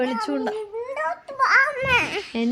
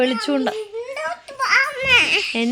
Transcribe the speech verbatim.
വിളിച്ചുകൊണ്ട്